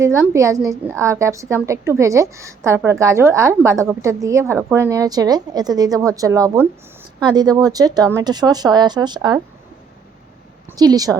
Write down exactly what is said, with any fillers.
দিলাম পেঁয়াজ আর ক্যাপসিকামটা একটু ভেজে, তারপর গাজর আর বাঁধাকপিটা দিয়ে ভালো করে নেড়ে চেড়ে এতে দিয়ে দেবো হচ্ছে লবণ, আর দিয়ে দেবো হচ্ছে টমেটো সস, সয়া সস আর চিলি সস।